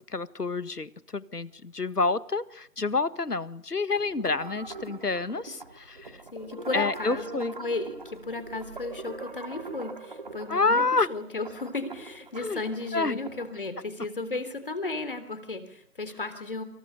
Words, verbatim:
aquela tour de turnê de de volta de volta não, de relembrar, né, de trinta anos. Sim, que por É, eu acaso fui. foi que por acaso foi o show que eu também fui. Foi o meu único Ah! show que eu fui de Sandy& Junior, que eu falei: "Preciso ver isso também, né", porque fez parte de um